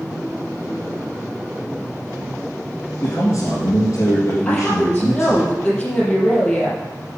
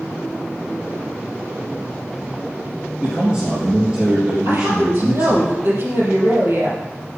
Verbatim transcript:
I happen to know the King of Euralia.